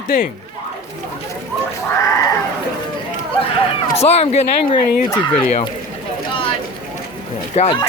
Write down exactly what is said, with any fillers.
thing. I'm sorry I'm getting angry in a YouTube video. God. Yeah, God.